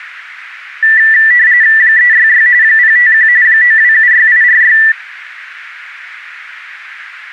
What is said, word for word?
(no speech)